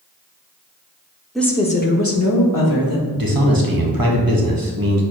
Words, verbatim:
This visitor was no other than... Dishonesty in private business means